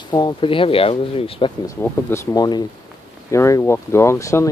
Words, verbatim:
It's falling pretty heavy. I wasn't expecting this. I woke up this morning, getting ready to walk the dog. Suddenly